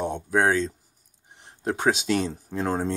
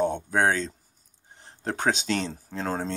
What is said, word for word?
all very, they're pristine, you know what I mean?